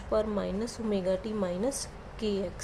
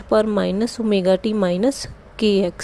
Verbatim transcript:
पर minus omega T minus के x.